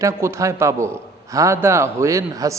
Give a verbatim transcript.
এটা কোথায় পাবো? হাদা হোয়েন হাস